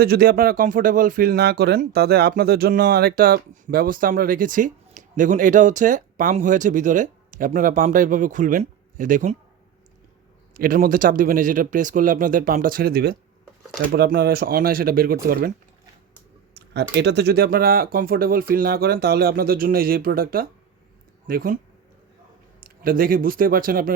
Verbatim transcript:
যদি আপনারা comfortable feel না করেন তাহলে আপনাদের জন্য আরেকটা ব্যবস্থা আমরা রেখেছি। দেখুন এটা হচ্ছে পাম্প হয়েছে ভিতরে, আপনারা পাম্পটা এভাবে খুলবেন, এই দেখুন এটার মধ্যে চাপ দিবেন, এই যেটা প্রেস করলে আপনাদের পাম্পটা ছেড়ে দিবে, তারপর আপনারা অনায়াসে সেটা বের করতে পারবেন। আর এটাতে যদি আপনারা কমফোর্টেবল ফিল না করেন তাহলে আপনাদের জন্য এই যে প্রোডাক্টটা দেখুন, এটা দেখে বুঝতেই পারছেন আপনারা